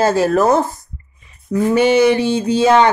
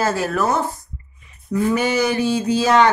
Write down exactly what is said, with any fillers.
de los meridianos.